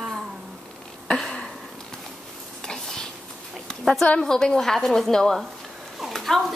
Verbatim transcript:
That's what I'm hoping will happen with Noah. How